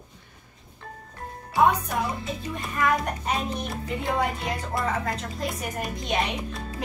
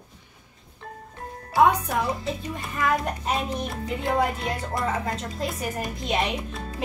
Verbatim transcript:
Also, if you have any video ideas or adventure places in P A,